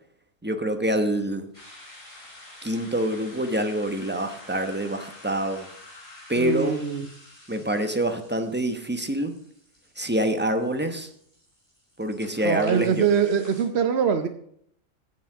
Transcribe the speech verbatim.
Yo creo que al quinto grupo ya el gorila va a estar devastado, pero Mm, me parece bastante difícil si hay árboles, porque si hay no, es, árboles es, yo... es- es un terreno baldío.